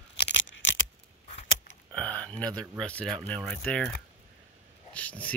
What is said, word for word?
Uh, another rusted out nail right there. Just see